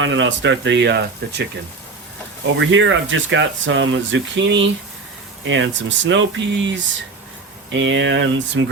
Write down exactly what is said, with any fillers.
And I'll start the uh, the chicken. Over here I've just got some zucchini and some snow peas and some